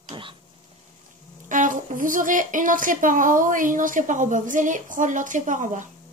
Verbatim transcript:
Voilà. Alors, vous aurez une entrée par en haut et une entrée par en bas. Vous allez prendre l'entrée par en bas.